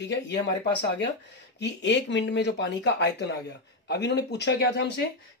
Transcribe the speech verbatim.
ठीक है, ये हमारे पास आ गया कि एक मिनट में जो पानी का आयतन आ गया। अब इन्होंने पूछा क्या था हमसे